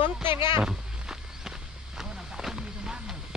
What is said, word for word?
Con kẹt ra.